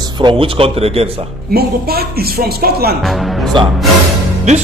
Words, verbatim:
From which country again, sir? Mungo Park is from Scotland. Sir,